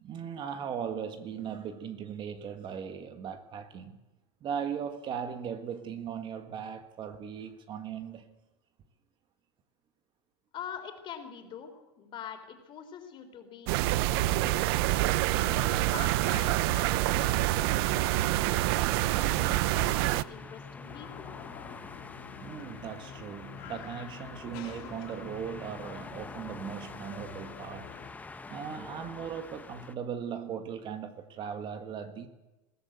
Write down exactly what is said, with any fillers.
Mm, I have always been a bit intimidated by backpacking. The idea of carrying everything on your back for weeks on end. Uh, it can be though, but it forces you to be intentional about what you bring. You get to meet some really interesting people. Mm, that's true. The connections you make on the road are uh, often the most memorable part. Uh, I'm more of a comfortable uh, hotel kind of a traveler. Uh, the,